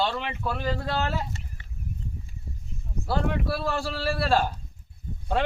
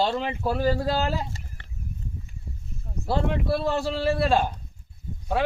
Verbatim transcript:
Government కొలువు ఎందుకు కావాలి? గవర్నమెంట్ కొలువు అవసరం లేదు కదా.